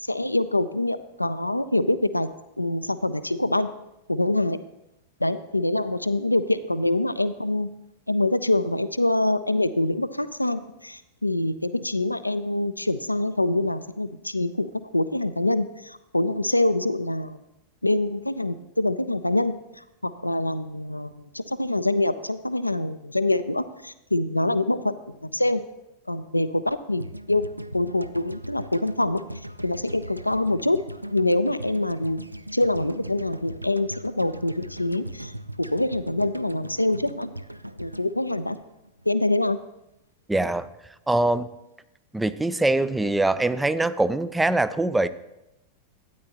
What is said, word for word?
sẽ yêu cầu thương hiệu có hiểu biết về tài um, sản phẩm tài chính của anh, của ngân hàng này. Đấy, thì đấy là một trong những điều kiện. Còn nếu mà em không, em mới ra trường mà em chưa, em để từ lĩnh vực khác sang, thì cái vị trí mà em chuyển sang hầu như là sẽ là vị trí của các khối khách hàng cá nhân, khối làm sale, ví dụ là bên khách hàng tư vấn khách hàng cá nhân, hoặc là chăm sóc khách hàng doanh nghiệp, chăm sóc khách hàng doanh nghiệp nữa, thì nó là những bộ phận làm sale. Còn về của các thì yêu khối khối tức là khối văn phòng thì nó sẽ yêu cầu cao hơn một chút. Vì nếu mà em mà chưa làm được ngân hàng thì em sẽ bắt đầu từ vị trí của khách hàng cá nhân, tức là làm sale trước đó, với khách hàng đó. Thì em thấy thế nào? Dạ, um, vị trí sale thì uh, em thấy nó cũng khá là thú vị.